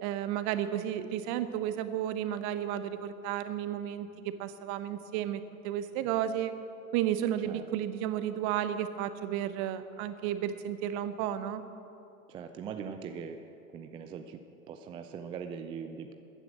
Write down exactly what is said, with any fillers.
ehm, magari così risento quei sapori, magari vado a ricordarmi i momenti che passavamo insieme e tutte queste cose. Quindi sono dei piccoli, Certo. diciamo, rituali che faccio per anche per sentirla un po', no? Certo, immagino anche che quindi, che ne so, ci possono essere magari degli dei